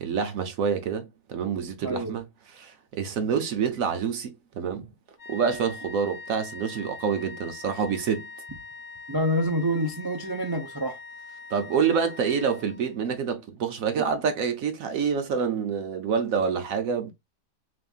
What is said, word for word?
اللحمه شويه كده تمام، وزيت ايوه. اللحمه. السندوتش بيطلع جوسي تمام، وبقى شويه خضار وبتاع. السندوتش بيبقى قوي جدا الصراحه وبيسد. لا انا لازم ادوق السندوتش ده منك بصراحه. طب قول لي بقى انت ايه لو في البيت، منك انت بتطبخش فاكيد عندك اكيد ايه مثلا الوالده ولا حاجه